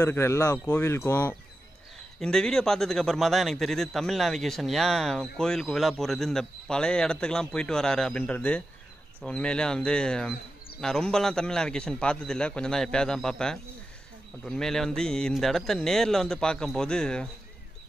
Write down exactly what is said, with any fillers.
இருக்கிற எல்லா கோவிலுக்கும் இந்த வீடியோ பார்த்ததுக்கு அப்புறமா தான் எனக்கு தெரியுது தமிழ் நேவிகேஷன் ஏன் கோவில் கோவிலாக போகிறது, இந்த பழைய இடத்துக்குலாம் போயிட்டு வராரு அப்படின்றது. ஸோ உண்மையிலே வந்து நான் ரொம்பலாம் தமிழ் நேவிகேஷன் பார்த்ததில்லை, கொஞ்சம் தான் எப்போயாவது தான் பார்ப்பேன். பட் உண்மையிலே வந்து இந்த இடத்த நேரில் வந்து பார்க்கும்போது